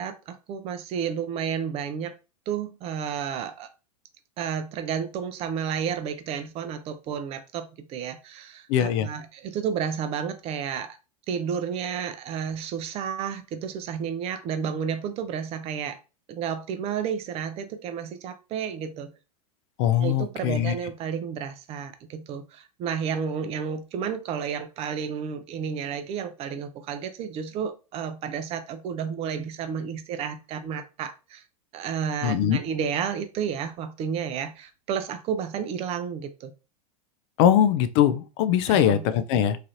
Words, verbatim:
Lihat aku masih lumayan banyak tuh, eee eee, tergantung sama layar, baik itu handphone ataupun laptop gitu ya. Iya iya. Eee, itu tuh berasa banget kayak tidurnya, eee, susah gitu, susah nyenyak dan bangunnya pun tuh berasa kayak nggak optimal deh, istirahatnya tuh kayak masih capek gitu. Nah, itu Oke. perbedaan yang paling berasa gitu. Nah, yang yang cuman kalau yang paling ininya lagi, yang paling aku kaget sih justru, eee, pada saat aku udah mulai bisa mengistirahatkan mata, eee, dengan Mhm. ideal itu ya, waktunya ya, plus aku bahkan ilang gitu. Oh gitu? Oh bisa ya Mhm. ternyata ya?